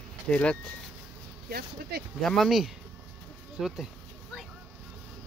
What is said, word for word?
Okay, let's. Ya, súbete. Ya, mami. Súbete.